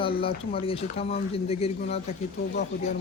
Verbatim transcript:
আল্লাহ তোমার কাছে তামাম জিন্দগির গুনাহ থাকি তওবা করি।